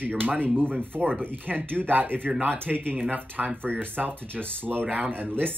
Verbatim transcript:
your money moving forward, but you can't do that if you're not taking enough time for yourself to just slow down and listen.